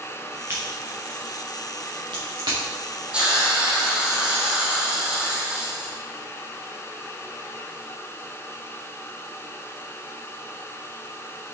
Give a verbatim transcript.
(no speech)